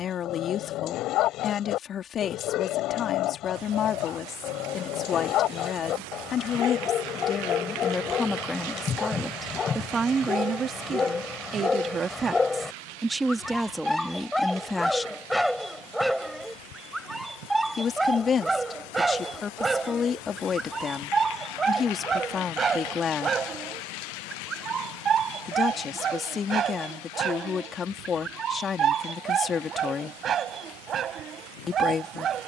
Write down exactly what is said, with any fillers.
ordinarily youthful, and if her face was at times rather marvelous in its white and red, and her lips daring in their pomegranate scarlet, the fine grain of her skin aided her effects, and she was dazzlingly in the fashion. He was convinced that she purposefully avoided them, and he was profoundly glad. The Duchess was seeing again the two who had come forth shining from the conservatory. Braver,